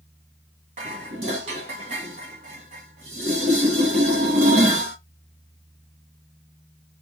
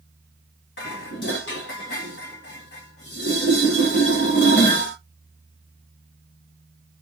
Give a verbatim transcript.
(no speech)